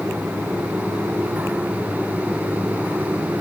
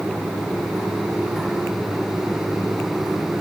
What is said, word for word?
(no speech)